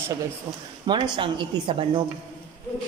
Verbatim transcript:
siya guys. So, mo na siyang iti sa banog.